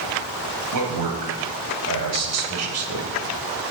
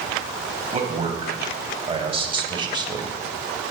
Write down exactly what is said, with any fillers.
What work? I asked suspiciously.